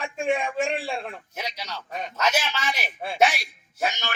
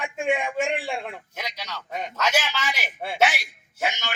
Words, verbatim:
விரல்ல இருக்கணும் இருக்கணும் அதே மாதிரி என்னுடைய